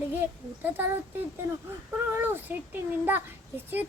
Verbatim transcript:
ಗೆ ಊಟ ತರುತ್ತಿದ್ದನು. ಗುರುಗಳು ಸಿಟ್ಟಿನಿಂದ ಎಸೆಯುತ್ತ